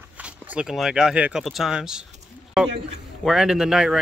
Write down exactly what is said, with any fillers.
It's looking like I got hit a couple times. Oh, we're ending the night right